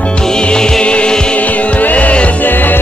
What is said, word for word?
(no speech)